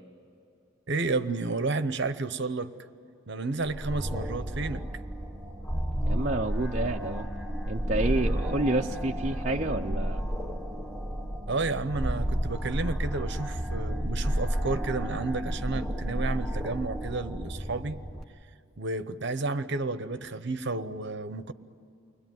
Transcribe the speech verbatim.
ايه يا ابني، هو الواحد مش عارف يوصل لك؟ ده انا رنيت عليك خمس مرات، فينك؟ يا عم انا موجود قاعد اهو. انت ايه؟ قول لي بس، في في حاجه ولا؟ اه يا عم، انا كنت بكلمك كده بشوف بشوف افكار كده من عندك، عشان انا كنت ناوي اعمل تجمع كده لاصحابي، وكنت عايز اعمل كده وجبات خفيفة و- ومكملات